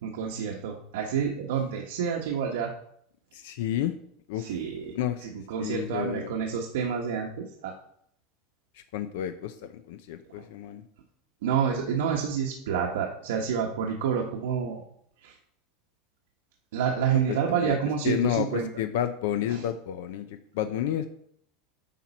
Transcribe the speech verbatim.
un concierto, a ese donde sea llego allá. Sí, uf, Sí, no, sí, un es que concierto habla yo, con esos temas de antes. Ah, ¿cuánto debe costar un concierto de ese man? no, eso, no, eso sí es plata. O sea, si va por y cobró como. La, la No, pues general valía porque es como que ciento no, pues que cincuenta Bad Bunny es Bad Bunny. yo- Bad Bunny es